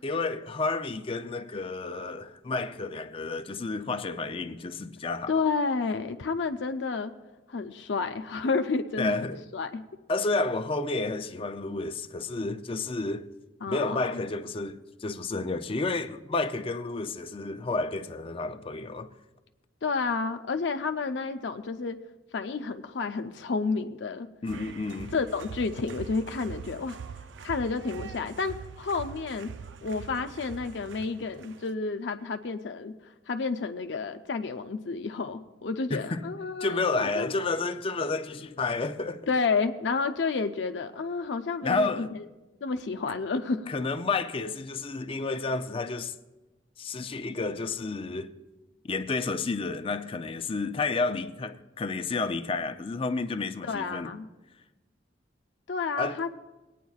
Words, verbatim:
因为 Harvey 跟那个麦克两个的就是化学反应就是比较好。对，他们真的很帅，Harvey 真的很对，帅啊，虽然我后面也很喜欢 Lewis，可是就是没有麦克哦。就不是就是不是很有趣，因为麦克跟 Lewis 也是后来变成很好的朋友。对啊，而且他们那一种就是反应很快、很聪明的嗯嗯嗯，这种剧情，我就会看着觉得哇，看着就停不下来。但后面我发现那个 Megan 就是她，她变成她变成那个嫁给王子以后，我就觉得就没有来了，就没有再就没有再继续拍了。对，然后就也觉得嗯，好像没然后有以前那么喜欢了。可能 Mike 也是就是因为这样子，他就是失去一个就是演对手戏的人，那可能也是他也要离，他可能也是要离开啊。可是后面就没什么对戏份啊，对啊，啊。他